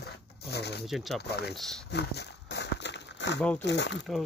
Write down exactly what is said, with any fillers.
Magenta province. Mm-hmm. About uh, two thousand.